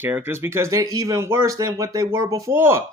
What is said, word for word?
characters because they're even worse than what they were before.